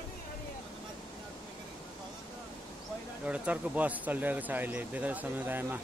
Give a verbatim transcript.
एउटा चर्को बस चलिरहेको छ अहिले बेगर समुदायमा।